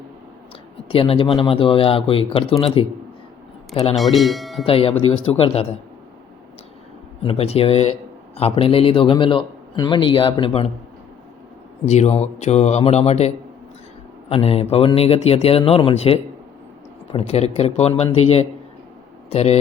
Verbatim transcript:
અત્યારના જમાનામાં તો હવે આ કોઈ કરતું નથી. પહેલાંના વડીલ હતા એ આ બધી વસ્તુ કરતા હતા. અને પછી હવે આપણે લઈ લીધો ગમેલો અને મંડી ગયા આપણે પણ જીરો જો અમળવા માટે. અને પવનની ગતિ અત્યારે નોર્મલ છે, પણ ક્યારેક ક્યારેક પવન બંધ થઈ જાય ત્યારે